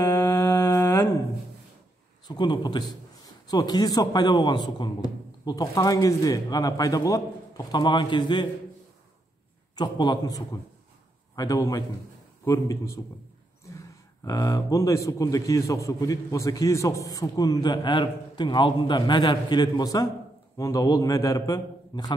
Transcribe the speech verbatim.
сукун деп атайсыз. Сол кездейсоқ пайда болған сукун бұл. Бұл тоқтаған кезде ғана пайда болады, тоқтамаған кезде жоқ болатын сукун. Пайда болмайтын, көрінбейтін сукун. Бұндай сукунды кездейсоқ сукун дейді. Осы кездейсоқ сукунды әріптің алдында мәд әрпі келетін болса, онда ол мәд әрпі